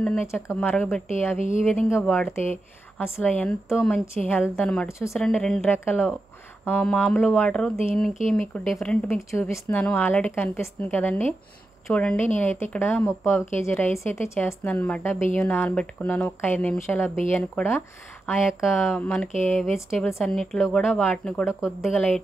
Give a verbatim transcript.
వెంటనే చక్కగా మరగబెట్టి అవి ఈ విధంగా వాడితే అసలు ఎంతో మంచి హెల్త్ అనమాట. చూసారండి, రెండు రకాల మామూలు వాటరు, దీనికి మీకు డిఫరెంట్ మీకు చూపిస్తున్నాను. ఆల్రెడీ కనిపిస్తుంది కదండి. చూడండి, నేనైతే ఇక్కడ ముప్పావు కేజీ రైస్ అయితే చేస్తున్నాను అనమాట. బియ్యం నానబెట్టుకున్నాను. ఒక ఐదు నిమిషాల బియ్యాన్ని కూడా ఆ యొక్క మనకి వెజిటేబుల్స్ అన్నిట్లో కూడా వాటిని కూడా కొద్దిగా లైట్